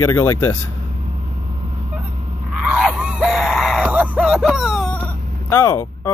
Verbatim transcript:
You gotta go like this. Oh. Oh.